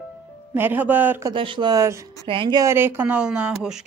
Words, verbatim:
Merhaba arkadaşlar, Rengarenk kanalına hoş